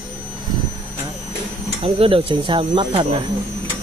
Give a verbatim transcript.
Anh cứ điều chỉnh sao mắt thật này.